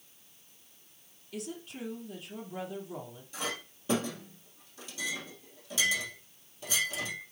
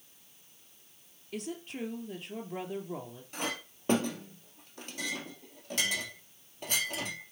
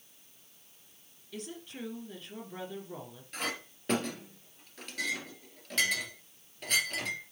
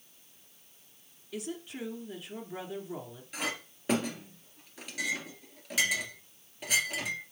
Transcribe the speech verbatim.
Is it true that your brother rolleth?